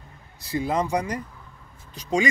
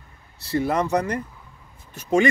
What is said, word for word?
συλλάμβανε τους πολίτες.